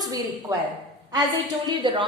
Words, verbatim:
we require. As I told you, the